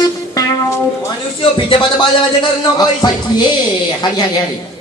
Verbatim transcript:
Manusia pijak pada bala aja karena kau isi. Ye, hari hari hari.